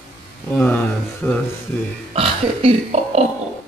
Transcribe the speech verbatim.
哇，ça c'est